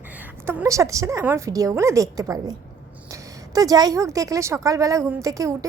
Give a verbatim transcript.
তোমরা সাথে সাথে আমার ভিডিওগুলো দেখতে পারবে। তো যাই হোক, দেখলে সকালবেলা ঘুম থেকে উঠে